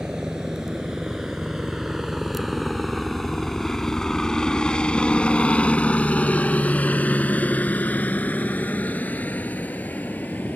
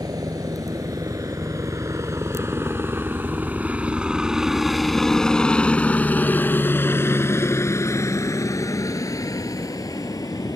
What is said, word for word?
(no speech)